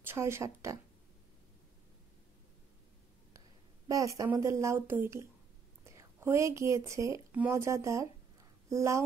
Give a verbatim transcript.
ছয় সাতটা। ব্যাস, আমাদের লাউ তৈরি হয়ে গিয়েছে। মজাদার লাউ